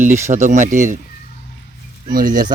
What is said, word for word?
চল্লিশ শতক মাটির মরিচের